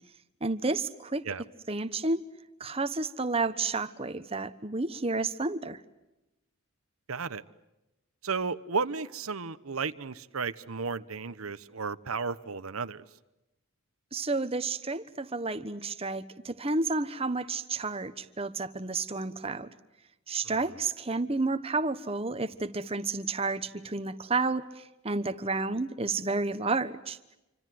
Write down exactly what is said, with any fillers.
And this quick Yeah. expansion causes the loud shockwave that we hear as thunder. Got it. So, what makes some lightning strikes more dangerous or powerful than others? So, the strength of a lightning strike depends on how much charge builds up in the storm cloud. Hmm. Strikes can be more powerful if the difference in charge between the cloud and the ground is very large.